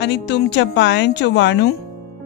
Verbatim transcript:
आनी तुमच्या पांयांच्यो वाणू